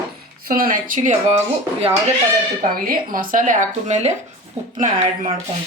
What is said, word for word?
So ನಾನು actually ಯಾವಾಗೂ ಯಾವುದೇ ಪದಾರ್ಥಕ್ಕಾಗಲಿ ಮಸಾಲೆ ಹಾಕಿದ್ಮೇಲೆ ಉಪ್ಪನ್ನ ಆ್ಯಡ್ ಮಾಡ್ಕೊತೀನಿ.